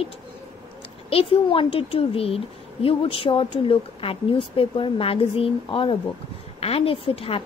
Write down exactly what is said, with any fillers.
If you wanted to read, you would sure to look at newspaper, magazine or a book. And if it hap